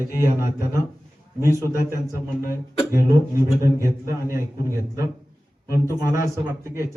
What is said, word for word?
या नात्यानं मी सुद्धा त्यांचं म्हणणं गेलो, निवेदन घेतलं आणि ऐकून घेतलं. परंतु मला असं वाटतं की